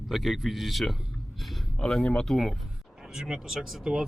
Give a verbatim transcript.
tak jak widzicie, ale nie ma tłumów. Widzimy też, jak sytuacja